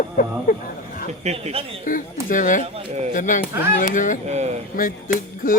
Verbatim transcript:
ใช่ไหมจะนั่งคุมเลยใช่ไหมไม่ตึกคือ